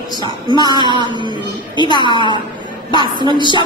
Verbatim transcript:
Ma Iva, basta, non diciamo